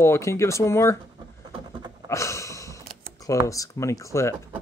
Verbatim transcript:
Oh, can you give us one more? Ugh, close. Money clip.